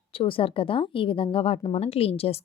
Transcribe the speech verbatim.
చూసారు కదా, ఈ విధంగా వాటిని మనం క్లీన్ చేసుకోవాలి.